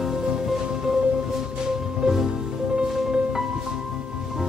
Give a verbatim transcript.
(no speech)